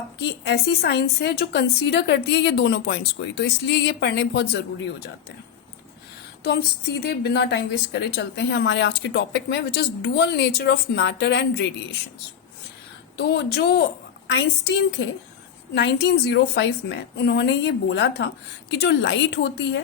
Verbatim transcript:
आपकी ऐसी साइंस है जो कंसीडर करती है ये दोनों पॉइंट्स को ही, तो इसलिए ये पढ़ने बहुत जरूरी हो जाते हैं। तो हम सीधे बिना टाइम वेस्ट करे चलते हैं हमारे आज के टॉपिक में, which is dual nature of matter and radiations. तो जो आइंस्टीन थे नाइनटीन ओ फाइव में, उन्होंने ये बोला था कि जो लाइट होती है